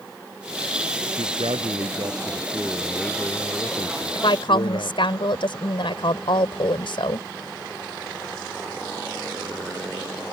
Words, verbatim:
She gradually dropped to the floor and laid her in her location. If I call him a scoundrel, it doesn't mean that I called all Poland so.